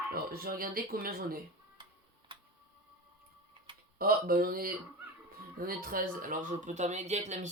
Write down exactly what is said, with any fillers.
Alors, je vais regarder combien j'en ai. Oh, bah j'en ai... j'en ai treize. Alors, je peux terminer direct la mission.